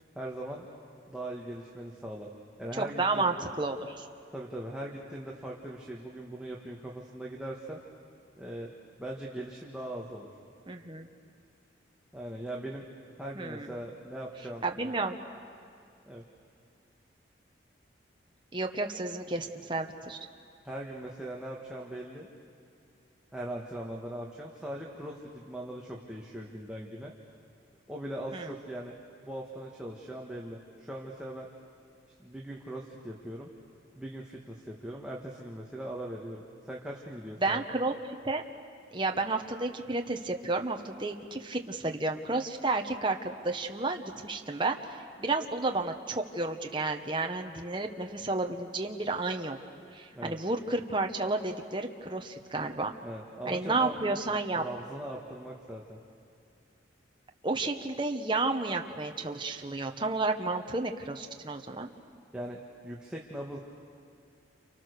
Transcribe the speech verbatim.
Her zaman daha iyi gelişmeni sağlar. Yani her Çok daha gittiğinde mantıklı olur. tabii tabii her gittiğinde farklı bir şey. Bugün bunu yapayım kafasında gidersen e, bence gelişim daha az olur. Hı hı. Aynen. Yani benim her gün Hımm. mesela ne yapacağım? Ya, bilmiyorum. Evet. Yok, yok, sözünü kestim, sen bitir. Her gün mesela ne yapacağım belli. Her antrenmanda ne yapacağım? Sadece CrossFit idmanları çok değişiyor günden güne. O bile az Hımm. çok yani bu hafta ne çalışacağım belli. Şu an mesela ben işte bir gün CrossFit yapıyorum. Bir gün fitness yapıyorum. Ertesi gün mesela ara veriyorum. Sen kaç gün gidiyorsun Ben haftada? CrossFit'e ya ben haftada iki pilates yapıyorum. Haftada iki fitness'a gidiyorum. CrossFit'e erkek arkadaşımla gitmiştim ben. Biraz o da bana çok yorucu geldi. Yani hani dinlenip nefes alabileceğin bir an yok. Hani Evet. vur kır parçala dedikleri CrossFit galiba. Evet. Hani ne Amaç ama yapıyorsan yap. nabzını arttırmak zaten. O şekilde yağ mı yakmaya çalışılıyor? Tam olarak mantığı ne CrossFit'in o zaman? Yani yüksek nabız